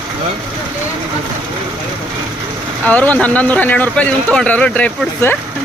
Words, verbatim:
ಅವ್ರು ಒಂದು ಹನ್ನೊಂದು ನೂರ ಹನ್ನೆರಡು ರೂಪಾಯಿ ಇದನ್ನು ತೊಗೊಂಡ್ರು ಡ್ರೈ ಫ್ರೂಟ್ಸ್.